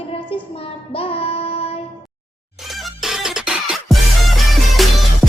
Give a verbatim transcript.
Generasi Smart. Bye.